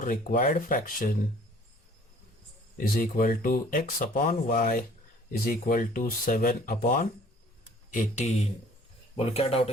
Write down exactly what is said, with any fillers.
required fraction is equal to x upon y is equal to seven upon eighteen. बोलो क्या doubt है?